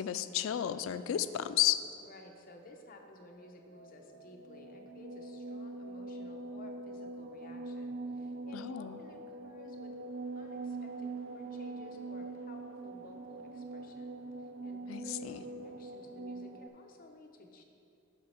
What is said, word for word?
give us chills or goosebumps. Right, so this happens when music moves us deeply and creates a strong emotional or physical reaction. It Oh, often occurs with unexpected chord changes or a powerful vocal expression. And I this see. connection to the music can also lead to